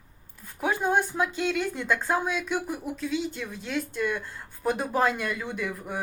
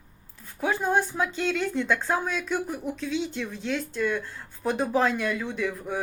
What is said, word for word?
В кожного смаки різні, так само, як і у квітів. Є вподобання люди